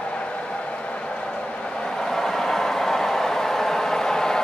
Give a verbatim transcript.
(no speech)